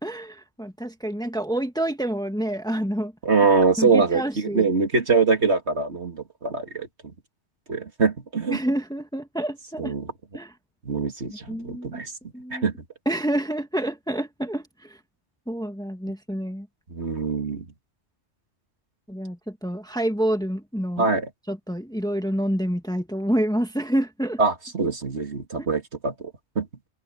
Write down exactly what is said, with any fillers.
まあ、確かになんか置いといてもね、あの、うん、抜けちそうなんですよ。きね、ゃうし。抜けちゃうだけだから飲んどくかな、意外と思って。そう、飲みすぎちゃうと良くないですね。そうなんですね。うん。いや、ちょっとハイボールの、はい。ちょっといろいろ飲んでみたいと思います。あ、そうですね。ぜひ、たこ焼きとかと。